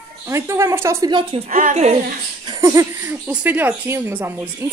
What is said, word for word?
Ah, então vai mostrar os filhotinhos. Por quê? Ah, os filhotinhos, meus amores.